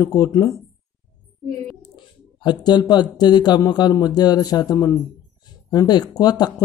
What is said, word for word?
కోట్లు అత్యల్ప అత్యధిక అమ్మకాలు మధ్యధర శాతం అంటే ఎక్కువ తక్కువ